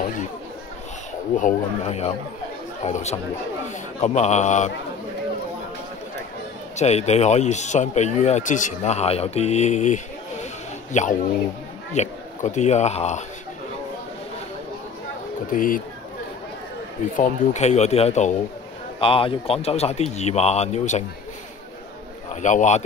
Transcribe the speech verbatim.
可以好好咁樣樣喺度生活。咁啊，即係你可以相比於咧之前啦嚇，有啲右翼嗰啲啦嚇，嗰啲 Reform U K 嗰啲喺度啊，要趕走晒啲移民，要成啊，又話